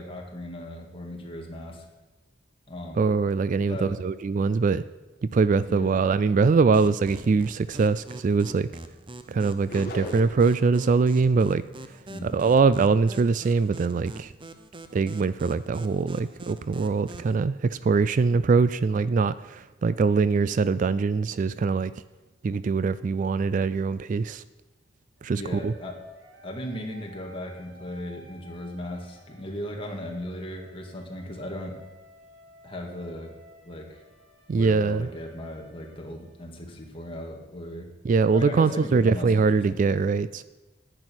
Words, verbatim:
Ocarina or Majora's Mask. Um, or like any of those O G ones, but you played Breath of the Wild. I mean, Breath of the Wild was like a huge success because it was like kind of like a different approach at a Zelda game, but like a lot of elements were the same, but then like they went for like that whole like open world kind of exploration approach and like not like a linear set of dungeons. It was kind of like you could do whatever you wanted at your own pace, which is yeah, cool. I, I've been meaning to go back and play Majora's Mask, maybe like on an emulator or something, because I don't have the like yeah to get my like the old N sixty-four out. Or yeah, older consoles are definitely harder to get, right?